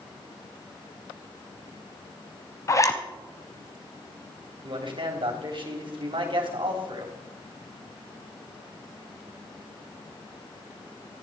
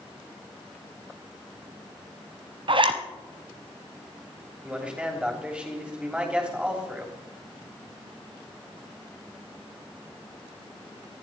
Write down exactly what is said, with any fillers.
You understand, Doctor? She's to be my guest all through.